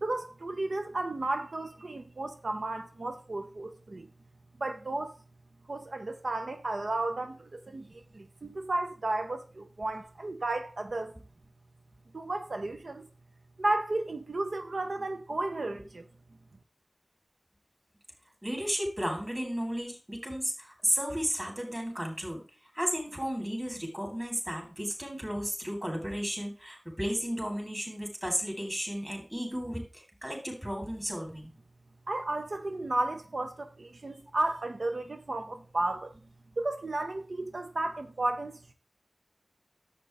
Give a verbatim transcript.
Because true leaders are not those who impose commands most for- forcefully, but those whose understanding allow them to listen deeply, synthesize diverse viewpoints, and guide others toward solutions that feel inclusive rather than coercive. Leadership grounded in knowledge becomes service rather than control. As informed leaders recognize that wisdom flows through collaboration, replacing domination with facilitation and ego with collective problem solving. I also think knowledge foster patience are underrated form of power because learning teaches us that importance